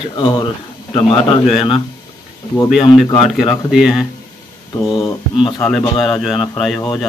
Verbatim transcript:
और टमाटर जो है ना वो भी हमने काट के रख दिए हैं, तो मसाले वगैरह जो है ना फ्राई हो जाए।